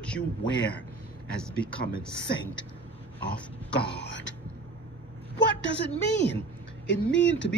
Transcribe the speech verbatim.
you wear as becoming saint of God. What does it mean? It means to be